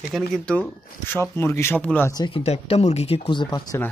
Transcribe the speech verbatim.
এখানে কিন্তু সব মুরগি সবগুলো আছে, কিন্তু একটা মুরগিকে খুঁজে পাচ্ছে না।